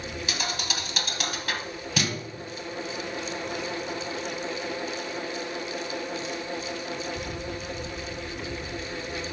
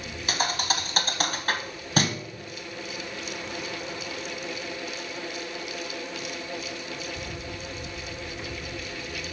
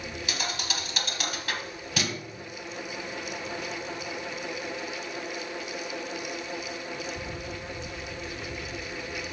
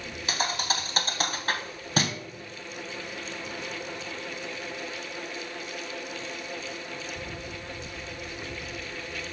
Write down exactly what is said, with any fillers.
(no speech)